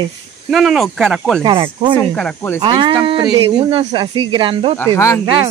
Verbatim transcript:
No, no, no, caracoles. Caracoles. Son caracoles. Ah, ahí están prendidos. De unos así grandotes, ajá, ¿verdad?